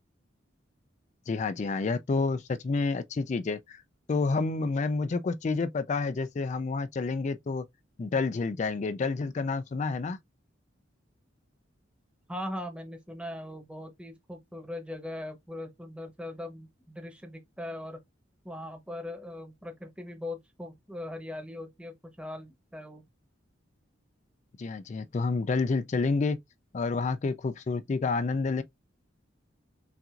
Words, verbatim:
जी हाँ, जी हाँ, यह तो सच में अच्छी चीज है। तो हम मैं मुझे कुछ चीजें पता है, जैसे हम वहाँ चलेंगे तो डल झील जाएंगे। डल झील का नाम सुना है ना? हाँ हाँ, मैंने सुना है, वो बहुत ही खूबसूरत जगह है, पूरा सुंदर सा एकदम दृश्य दिखता है। और वहाँ पर अ, प्रकृति भी बहुत खूब हरियाली होती है, खुशहाल दिखता है वो। जी हाँ, जी हाँ, तो हम डल झील चलेंगे और वहाँ की खूबसूरती का आनंद लेंगे।